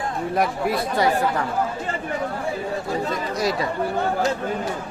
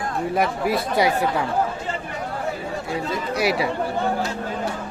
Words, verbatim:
দুই লাখ বিশ চাইছে দাম। এইটা